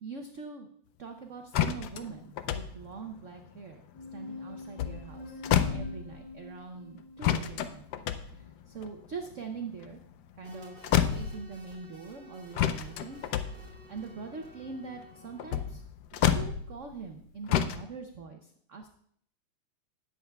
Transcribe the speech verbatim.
used to talk about seeing a woman with long black hair standing outside their house every night around two a m. So just standing there, kind of facing the main door, always waiting. And the brother claimed that sometimes she would call him in the mother's voice, ask